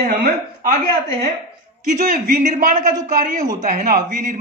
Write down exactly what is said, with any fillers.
हम आगे आते हैं कि जो ये विनिर्माण का जो कार्य होता है ना, विनिर्माण